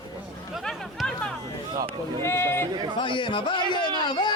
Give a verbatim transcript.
Va Iema, va Iema, va!